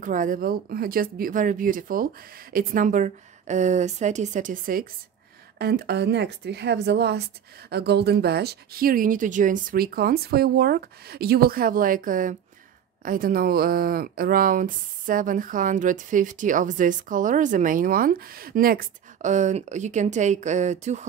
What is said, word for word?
incredible, just be very beautiful. It's number uh, thirty thirty-six. And uh, next we have the last uh, golden badge. Here you need to join three cons for your work. You will have like uh, I don't know, uh, around seven hundred fifty of this color, the main one. Next uh, you can take uh, two